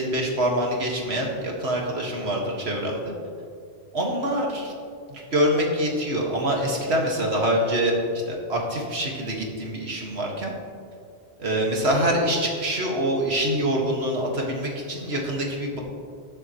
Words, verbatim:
beş parmağını geçmeyen yakın arkadaşım vardır çevremde. Onlar görmek yetiyor ama eskiden mesela daha önce işte aktif bir şekilde gittiğim bir işim varken e, mesela her iş çıkışı o işin yorgunluğunu atabilmek için yakındaki bir